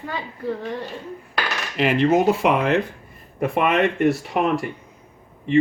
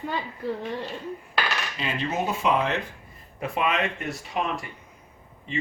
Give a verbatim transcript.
Not good. And you rolled a five. The five is taunting.